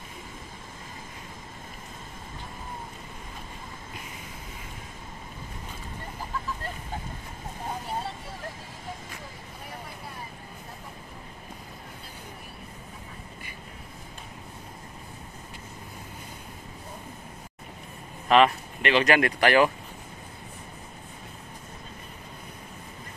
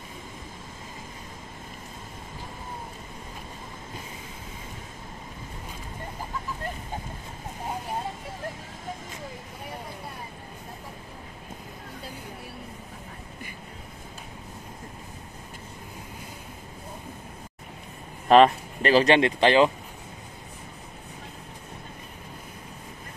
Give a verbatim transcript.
Ha, hindi, wag dyan, dito tayo.